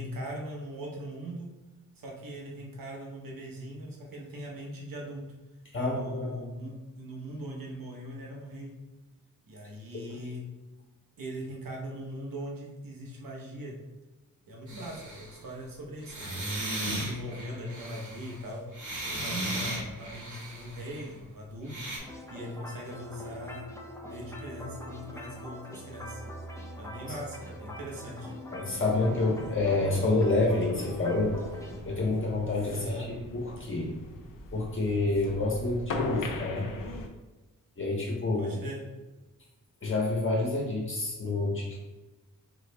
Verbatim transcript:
reencarna num outro mundo, só que ele reencarna no bebezinho, só que ele tem a mente de adulto. Ah, No, no mundo onde ele morreu, ele era um rei. E aí ele reencarna num mundo onde existe magia. E é muito clássico, a história é sobre isso. Desenvolvendo ali a magia e tal. A mente do rei, um adulto, e ele consegue avançar desde criança muito mais que outras crianças. É bem massa, é bem interessante. sabe o que eu. É, Solo Leveling que você falou, eu tenho muita vontade de assistir. Por quê? Porque eu gosto muito de música, né? E aí, Pode tipo, ver? já vi vários edits no TikTok